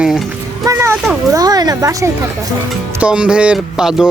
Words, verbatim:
মানে অত ঘোরা হয় না, বাসায় থাকা। স্তম্ভের পাদক